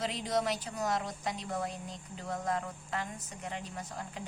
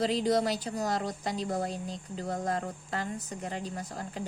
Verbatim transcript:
Beri dua macam larutan di bawah ini. Kedua larutan segera dimasukkan ke